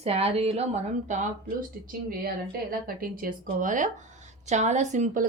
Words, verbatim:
శారీలో మనం టాప్లు స్టిచ్చింగ్ వేయాలంటే ఎలా కటింగ్ చేసుకోవాలో చాలా సింపుల్